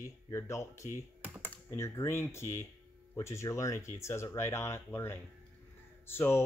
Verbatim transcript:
your adult key, and your green key, which is your learning key. It says it right on it, learning. So